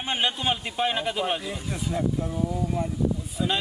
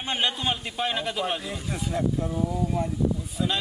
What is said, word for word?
म्हणलं तुम्हाला ती पाय नका करू माझी